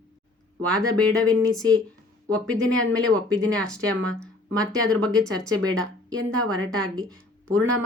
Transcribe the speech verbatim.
ವಾದ ಬೇಡವೆನ್ನಿಸಿ ಒಪ್ಪಿದ್ದೀನಿ ಅಂದಮೇಲೆ ಒಪ್ಪಿದ್ದೀನಿ ಅಷ್ಟೇ ಅಮ್ಮ, ಮತ್ತೆ ಅದ್ರ ಬಗ್ಗೆ ಚರ್ಚೆ ಬೇಡ ಎಂದ ಹೊರಟಾಗಿ. ಪೂರ್ಣಮ್ಮ